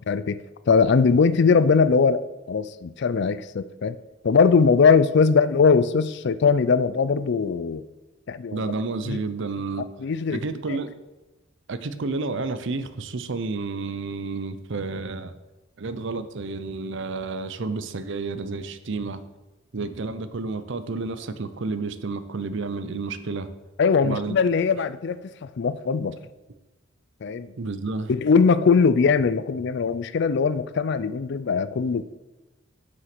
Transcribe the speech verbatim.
مش عارف ايه. فعند البوينت دي ربنا اللي هو لا خلاص اتشال من عليك الستر، فاهم؟ فبرضه موضوع الوسواس بقى اللي هو الوسواس الشيطاني ده موضوع برضه يعني ده ده مؤذي جدا. بيشغل اكيد كل دماغك. اكيد كلنا وقعنا فيه، خصوصا في حاجات غلط زي ال- شرب السجاير، زي الشتيمة، زي الكلام ده كله. ما بتقعد تقول لنفسك ما الكل بيشتم، ما الكل بيعمل، ايه المشكلة؟ ايوه المشكله وبعدين اللي هي بعد كده بتسحب في مواقف اكبر، فاهم؟ بالظبط. بتقول ما كله بيعمل، ما كله بيعمل. هو المشكله اللي هو المجتمع اليومين دول بقى كله